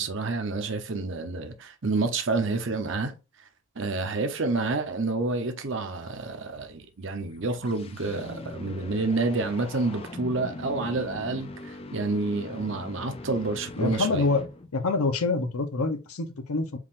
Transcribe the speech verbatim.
بصراحة يعني أنا شايف إن إن إن الماتش فعلا هيفرق معاه. آه، هيفرق معاه إن هو يطلع، آه، يعني يخرج آه، من من النادي عامة ببطولة، أو على الأقل يعني مع- معطل يا برشلونة محمد شوية. هو يا محمد هو شبه بطولات الراجل، اصل انت بتتكلم في